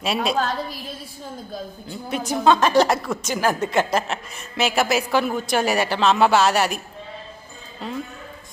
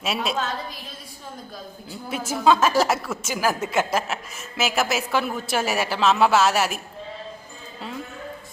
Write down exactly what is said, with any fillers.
పిచ్చి అలా కూర్చున్నందుకట మేకప్ వేసుకొని కూర్చోలేదట మా అమ్మ బాధ అది.